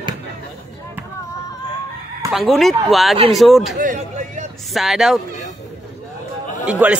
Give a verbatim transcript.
Panggunit, wag yung sud. Side out. Igual